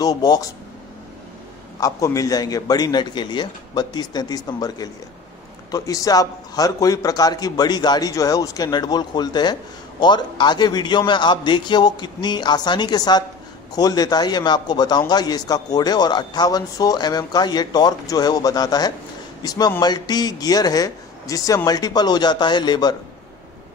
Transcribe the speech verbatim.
दो बॉक्स आपको मिल जाएंगे बड़ी नट के लिए, बत्तीस तैंतीस नंबर के लिए। तो इससे आप हर कोई प्रकार की बड़ी गाड़ी जो है उसके नट बोल्ट खोलते हैं, और आगे वीडियो में आप देखिए वो कितनी आसानी के साथ खोल देता है, ये मैं आपको बताऊंगा। ये इसका कोड है और अट्ठावन सौ एम एम का ये टॉर्क जो है वो बनाता है। इसमें मल्टी गियर है जिससे मल्टीपल हो जाता है लेबर।